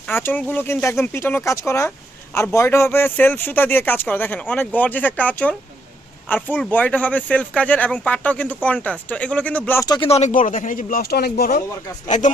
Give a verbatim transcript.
আঁচলগুলো কিন্তু একদম পিটানো কাজ করা, আর বডিটা হবে সেলফ সুতা দিয়ে কাজ করা। দেখেন অনেক গর্জিয়াস একটা আঁচল, আর ফুল বডিটা হবে সেলফ কাজের এবং পাটটাও কিন্তু কন্ট্রাস্ট। তো এগুলো কিন্তু ব্লাউজটাও কিন্তু অনেক বড়, দেখেন এই যে ব্লাউজটা অনেক বড়, একদম